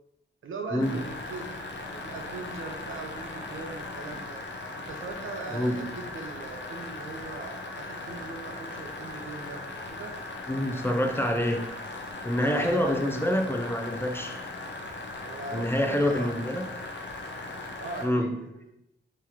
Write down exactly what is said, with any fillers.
اللي هو بقى ال مم. الافنجر بقى والفيلن والكلام ده. انت اتفرجت على مم. اكيد الفيلم اللي هو اخر فيلم اللي هو بتاع ويتشر اتنين نزل ده، مش كده؟ مم. اتفرجت عليه. النهاية حلوة بالنسبة لك ولا ما عجبتكش؟ هو النهاية حلوة بالنسبة لك؟ اه اكيد. مم.